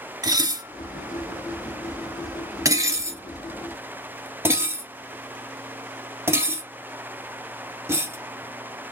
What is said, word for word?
(no speech)